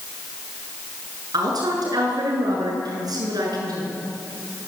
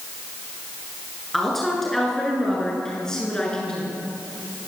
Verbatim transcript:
I'll talk to Alfred and Robert and see what I can do.